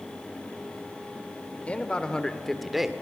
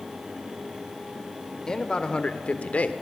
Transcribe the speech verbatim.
In about one hundred fifty days.